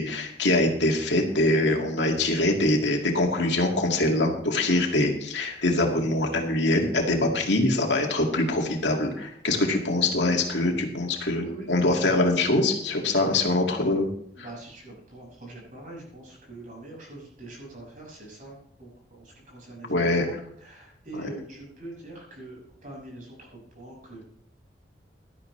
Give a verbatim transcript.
qui a été faite et on a tiré des, des, des conclusions comme celle-là, d'offrir des, des abonnements annuels à des bas prix, ça va être plus profitable. Qu'est-ce que tu penses, toi? Est-ce que tu penses qu'on doit faire la même chose sur ça, sur notre... Bah, si tu pour un projet pareil, je pense que la meilleure chose des choses à faire, c'est ça, pour, en ce qui concerne les abonnements. Ouais, Et ouais. je peux dire que parmi les autres points que